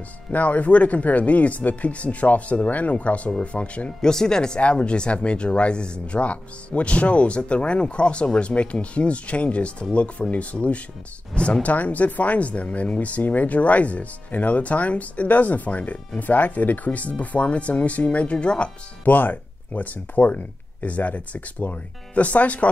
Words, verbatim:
Now, if we were to compare these to the peaks and troughs of the random crossover function, you'll see that its averages have major rises and drops, which shows that the random crossover is making huge changes to look for new solutions. Sometimes it finds them and we see major rises, and other times it doesn't find it. In fact, it decreases performance and we see major drops. But what's important is that it's exploring. The slice cross